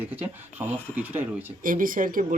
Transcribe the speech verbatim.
দেখেছেন সমস্ত কিছুটাই রয়েছে। এবি স্যারকে